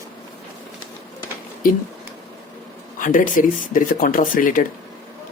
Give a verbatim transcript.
In one hundred series, there is a contrast related